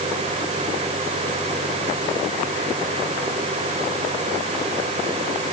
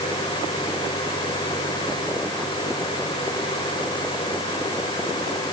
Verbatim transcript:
(no speech)